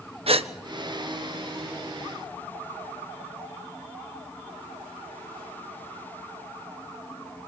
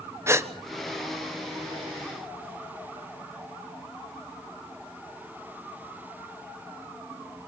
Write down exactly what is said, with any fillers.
(no speech)